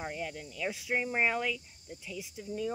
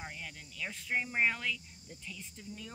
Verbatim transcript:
are at an Airstream rally, the Taste of New York.